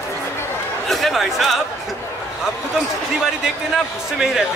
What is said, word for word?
भाई साहब, आपको तो हम जितनी बारी देखते हैं ना, आप गुस्से में ही रहते हैं।